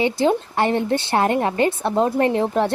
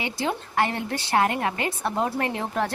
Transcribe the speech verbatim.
Stay tuned. I will be sharing updates about my new project.